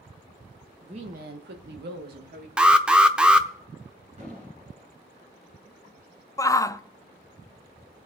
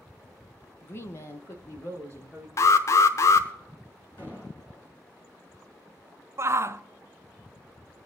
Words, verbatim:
Green Man quickly rose and hurried. Fuck!